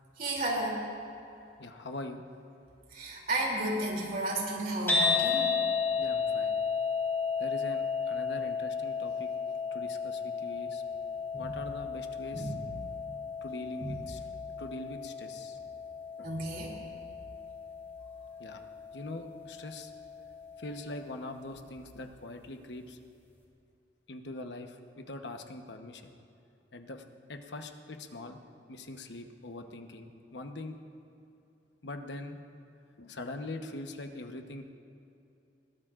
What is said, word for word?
Hey, hello. Yeah, how are you? I'm good, thank you for asking. How about you? Yeah, I'm fine. There is an another interesting topic to discuss with you is what are the best ways to dealing with to deal with stress? Okay. Yeah, you know, stress feels like one of those things that quietly creeps into the life without asking permission. At the at first it's small, missing sleep, overthinking, one thing, but then suddenly it feels like everything